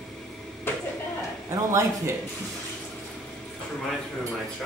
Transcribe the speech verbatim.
What's it bad? I don't like it. It reminds me of my